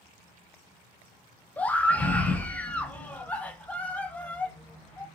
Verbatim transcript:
(no speech)